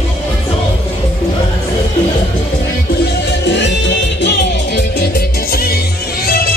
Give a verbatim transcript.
(no speech)